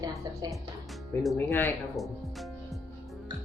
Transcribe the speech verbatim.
จานแซ่บๆเมนูง่ายๆครับผม